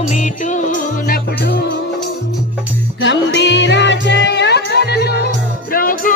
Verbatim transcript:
మీటూనప్పుడు గంభీర జయ